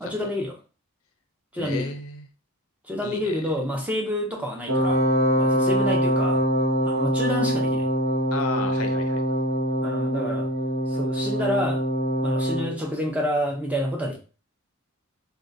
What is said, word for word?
あ、中断できるよ。中断できる。中断できるけど、まあ、セーブとかはないから、まあ、セーブないというか、あのまあ、中断しかできない。ああ、はいはいはい。あの、だから、そう、死んだら、あの死ぬ直前からみたいなことはできる。